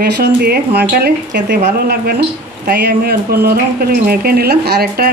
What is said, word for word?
বেসন দিয়ে মাখালে খেতে ভালো লাগবে না, তাই আমি অল্প নরম করে মেখে নিলাম। আর একটা